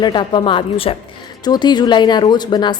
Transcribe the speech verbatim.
Alert આપવામાં આવ્યું છે. ચોથી જુલાઈના રોજ બનાસ